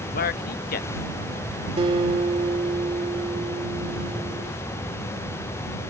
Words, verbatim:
Where can you get?